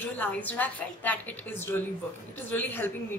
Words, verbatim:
realized and I felt that it is really working. It is really helping me